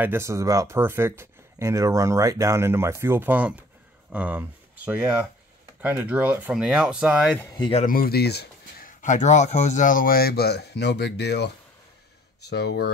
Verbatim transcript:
This is about perfect, and it'll run right down into my fuel pump. Um, so yeah, kind of drill it from the outside. You got to move these hydraulic hoses out of the way, but no big deal. So we're